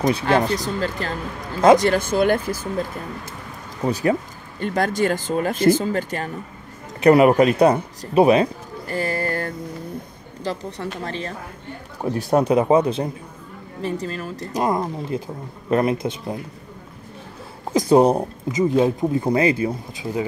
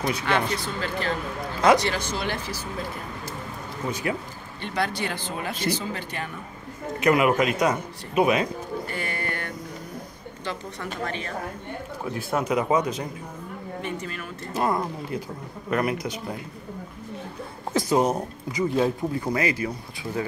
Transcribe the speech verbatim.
Come si chiama? Ah, Fiesole Umbertiano. Il bar ah? Girasole a Fiesole Umbertiano. Come si chiama? Il bar Girasole a Fiesole Umbertiano. Sì? Che è una località? Sì. Dov'è? Eh, dopo Santa Maria. Distante da qua, ad esempio? venti minuti. No, non dietro, veramente splendido. Questo, Giulia, è il pubblico medio, faccio vedere.